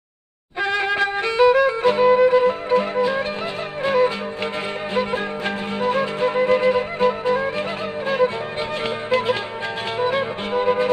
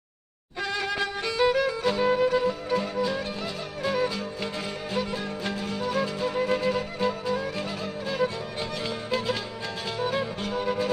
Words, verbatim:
(no speech)